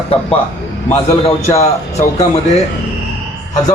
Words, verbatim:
टप्पा माजलगावच्या चौकामध्ये